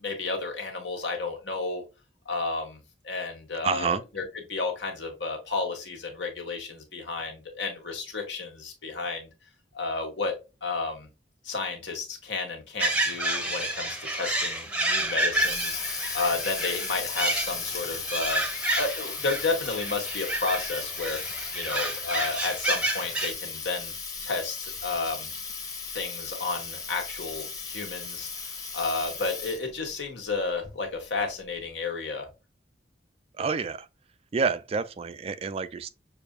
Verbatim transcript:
maybe other animals I don't know, um, and, uh, Uh-huh. there could be all kinds of, uh, policies and regulations behind and restrictions behind, uh, what, um, scientists can and can't do when it comes to testing new medicines, uh, then they might have some sort of, uh uh, there definitely must be a process where, you know, uh, at some point they can then test, um, things on actual humans, uh, but it it just seems, uh, like a fascinating area. Oh, yeah. Yeah, definitely, and and like you're s